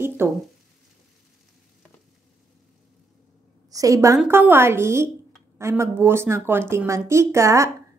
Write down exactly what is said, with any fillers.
ito. Sa ibang kawali ay magbuhos ng konting mantika